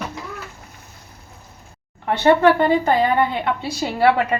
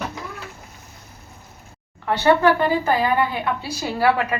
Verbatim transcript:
अशा प्रकारे तयार आहे आपली शेंगा बटाटा